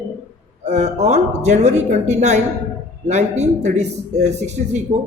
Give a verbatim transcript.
on January twenty nine nineteen sixty three को